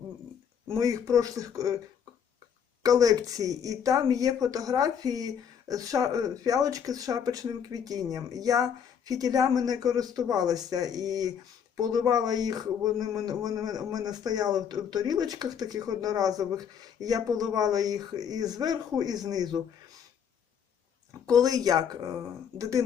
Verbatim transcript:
моїх прошлих колекцій. І там є фотографії фіалочки з шапочним квітінням. Я фітілями не користувалася і поливала їх, вони, вони у мене стояли в тарілочках таких одноразових, і я поливала їх і зверху, і знизу. Коли як? Дитина